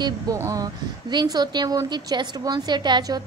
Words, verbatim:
Wings होती हैं वो उनकी चेस्ट बोन से अटैच होती हैं।